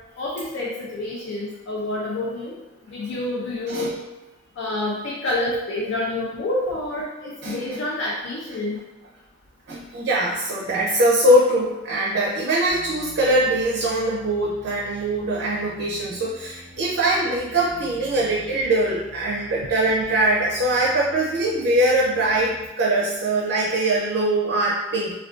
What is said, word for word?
office like situations. Uh, what about you? Did you do you uh, pick colors based on your mood or it's based on the occasion? Yeah, so that's uh, so true. And uh, even I choose color based on the both and mood and occasion. So if I wake up feeling a little dull and dull and tired, so I purposely wear a bright colors uh, like a yellow or pink.